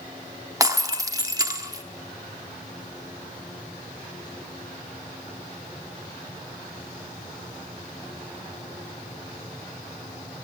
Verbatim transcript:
(no speech)